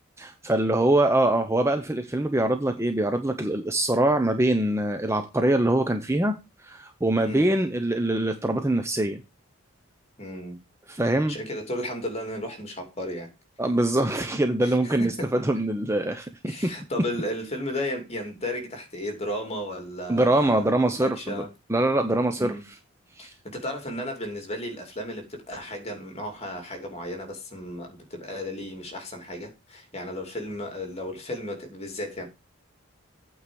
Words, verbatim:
فاللي هو اه اه هو بقى الف- الفيلم بيعرض لك ايه، بيعرض لك ال- ال- الصراع ما بين آه، العبقرية اللي هو كان فيها، وما بين امم. ال- ال- الاضطرابات النفسية. امم. فاهم؟ عشان كده تقول الحمد لله ان الواحد مش عبقري يعني. آه، بالظبط كده، ده اللي ممكن نستفاده من ال- طب ال- الفيلم ده ين- يندرج تحت ايه، دراما دراما دراما ولا صرف. لا اكشن؟ لا لا، دراما امم. صرف. انت تعرف ان انا بالنسبه لي الافلام اللي بتبقى حاجه نوعها حاجه معينه بس م- بتبقى لي مش احسن حاجه. يعني لو الفيلم لو الفيلم بالذات يعني